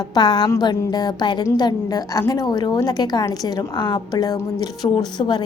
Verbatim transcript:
പാമ്പുണ്ട്, പരുന്തുണ്ട്, അങ്ങനെ ഓരോന്നൊക്കെ കാണിച്ചു തരും. ആപ്പിള്, മുന്തിരി, ഫ്രൂട്ട്സ് പറയും.